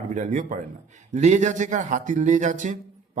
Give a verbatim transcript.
কাঠবিড়ালিও পারে না। লেজ আছে কার? হাতির লেজ আছে,